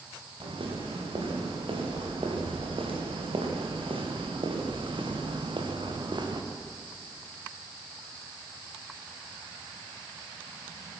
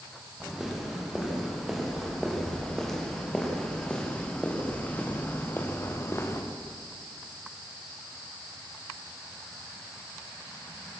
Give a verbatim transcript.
(no speech)